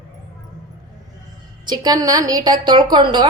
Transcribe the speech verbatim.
ಚಿಕನ್ನ ನೀಟಾಗಿ ತೊಳ್ಕೊಂಡು